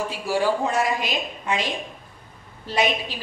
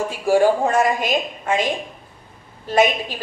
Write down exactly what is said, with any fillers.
ती गरम होणार आहे आणि लाईट